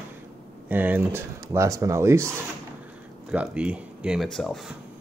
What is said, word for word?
And last but not least, we've got the game itself.